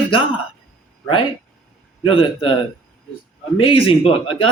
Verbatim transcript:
God, right? You know, the, the this amazing book, Augustine